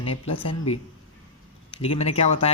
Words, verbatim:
N A plus N B. लेकिन मैंने क्या बताया